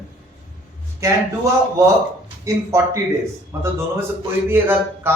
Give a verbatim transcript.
can do a work in forty days, मतलब दोनों में से कोई भी अगर काम